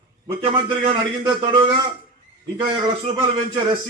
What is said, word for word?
ముఖ్యమంత్రి గారిని అడిగిందే తడుగా ఇంకా ఒక లక్ష రూపాయలు పెంచారు ఎస్సీ